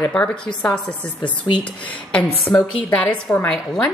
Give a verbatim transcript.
barbecue sauce. This is the sweet and smoky. That is for my lunch.